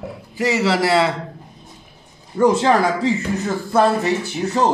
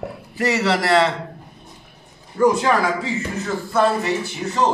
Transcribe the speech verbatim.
这个呢，肉馅呢必须是三肥其瘦。